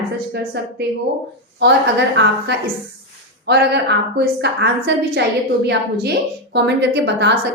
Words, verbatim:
Message कर सकते हो। और अगर आपका इस और अगर आपको इसका आंसर भी चाहिए तो भी आप मुझे कमेंट करके बता सकते